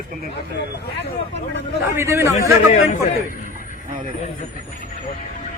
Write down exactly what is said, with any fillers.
ನಾವಿದ್ದೀವಿ, ನಾವು ಕಂಪ್ಲೇಂಟ್ ಕೊಡ್ತೀವಿ.